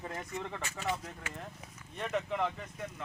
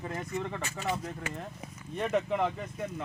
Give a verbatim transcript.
हैं सीवर का ढक्कन आप देख रहे हैं, ये ढक्कन आगे इसके